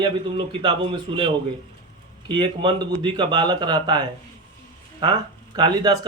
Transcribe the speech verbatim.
अभी तुम लोग किताबों में सुने होंगे कि एक मंद बुद्धि का बालक रहता है, हाँ, कालिदास